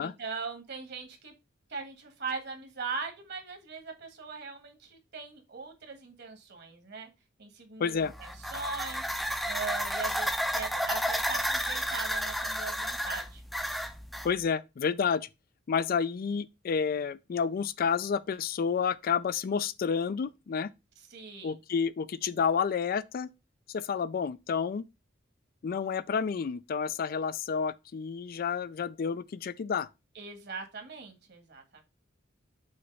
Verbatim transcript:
Hã? Então, tem gente que, que a gente faz amizade, mas às vezes a pessoa realmente tem outras intenções, né? Tem segundas Pois é. intenções, hã, e às vezes quer até se aproveitar da nossa boa vontade. Pois é, verdade. Mas aí, eh, em alguns casos, a pessoa acaba se mostrando, né, o Sim. que o que te dá o alerta, você fala: "Bom, então não é pra mim, então essa relação aqui já já deu no que tinha que dar". Exatamente, exata